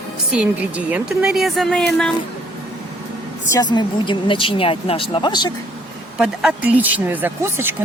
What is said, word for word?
все ингредиенты, нарезанные нам. Сейчас мы будем начинять наш лавашек под отличную закусочку.